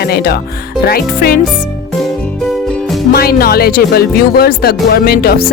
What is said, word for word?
Canada. Right, friends? My knowledgeable viewers, the government of